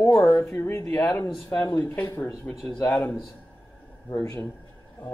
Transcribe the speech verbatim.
Or if you read the Adams Family Papers, which is Adams' version,